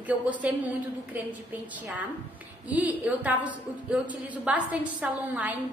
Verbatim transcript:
porque eu gostei muito do creme de pentear. E eu, tava, eu utilizo bastante Salon Line